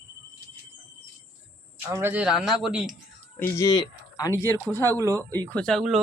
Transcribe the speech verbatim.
আমরা যে রান্না করি ওই যে আনিজের খোসাগুলো, ওই খোসাগুলো